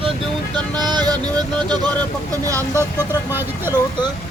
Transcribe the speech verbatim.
देऊन त्यांना या निवेदनाच्या द्वारे फक्त मी अंदाजपत्रक मागितलेलं होतं